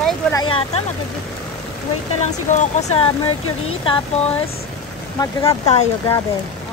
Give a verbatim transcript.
Ay, wala yata. Mag-wait na lang siguro ako sa Mercury. Tapos mag-grab tayo. Grabe.